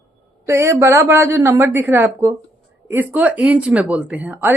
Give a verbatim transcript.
तो ये बड़ा बड़ा जो नंबर दिख रहा है आपको, इसको इंच में बोलते हैं और